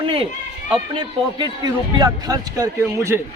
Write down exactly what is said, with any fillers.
अपने अपने पॉकेट की रुपया खर्च करके मुझे